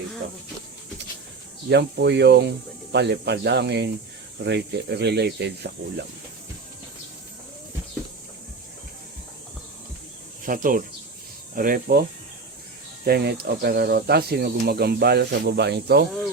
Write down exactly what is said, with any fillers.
Ito. Yan po yung palipadangin related sa kulam. Satur. Repo. Tenet opera rota. Sino gumagambala sa babaeng ito?